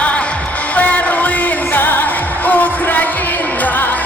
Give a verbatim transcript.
Перлина, Україна,